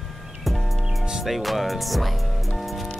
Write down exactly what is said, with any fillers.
Stay wise, bro.